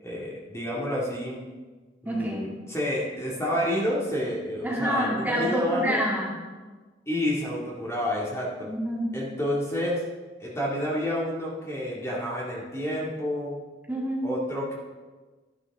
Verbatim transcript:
eh, digámoslo así, mm, Ok. se estaba herido, se, eh, o sea, Ajá, se algún daño o algo, autocuraba. y se autocuraba, exacto. Ujú, Entonces, eh, también había uno que viajaba en el tiempo, ujú. otro